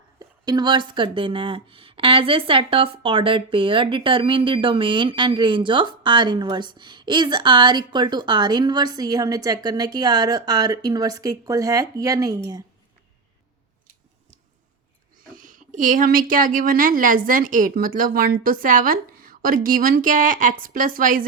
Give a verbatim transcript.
Inverse कर देना है। As a set of ordered pair determine the domain and range of are inverse. Is are equal to are inverse, ये हमने check करना है कि आर आर इन्वर्स के इक्वल है या नहीं है। ये हमें क्या गिवन है, लेस देन एट, मतलब वन टू सेवन, और गिवन क्या है एक्स प्लस वाई